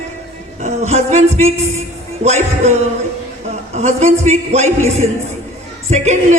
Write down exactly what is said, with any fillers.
Uh, husband speaks, wife. Uh, uh, husband speak, wife listens. Second.